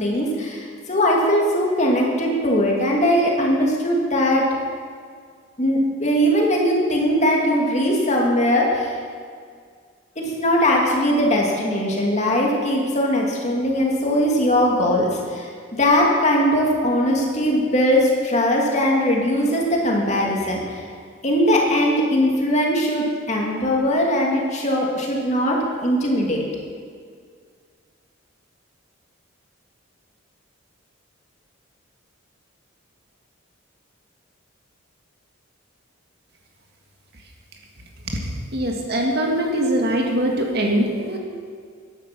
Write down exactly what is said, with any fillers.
things. So I felt so connected to it, and I understood that mm, even when you think that you reach somewhere, it's not actually the destination. Life keeps on extending, and so is your goals. That kind of honesty builds trust and reduces the comparison. In the end, influence should empower and it sho- should not intimidate. Yes, empowerment is the right word to end.